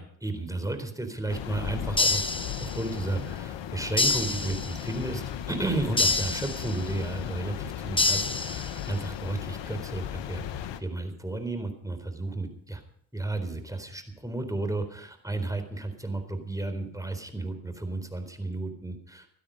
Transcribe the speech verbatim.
Eben, da solltest du jetzt vielleicht mal einfach auch aufgrund dieser Beschränkung, die du jetzt empfindest und auch der Erschöpfung, die du ja relativ ziemlich hast, einfach deutlich kürzere Blöcke dir mal vornehmen und mal versuchen mit, ja, ja, diese klassischen Pomodoro-Einheiten kannst du ja mal probieren, dreißig Minuten oder fünfundzwanzig Minuten